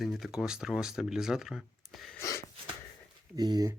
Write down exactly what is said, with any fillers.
не такого старого стабилизатора. И